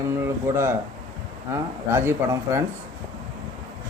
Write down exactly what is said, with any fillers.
కూడా రాజీ పడం ఫ్రెండ్స్.